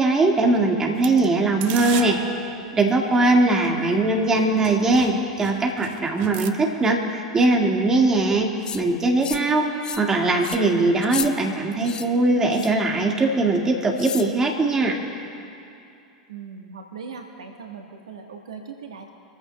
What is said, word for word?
cháy để mà mình cảm thấy nhẹ lòng hơn nè. Đừng có quên là bạn nên dành thời gian cho các hoạt động mà bạn thích nữa, như là mình nghe nhạc, mình chơi thể thao, hoặc là làm cái điều gì đó giúp bạn cảm thấy vui vẻ trở lại trước khi mình tiếp tục giúp người khác nha. Ừm, hợp lý ha, bản thân mình cũng phải là ok trước cái đã.